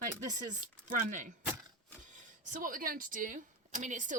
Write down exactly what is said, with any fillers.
like this is brand new. So what we're going to do, I mean it's still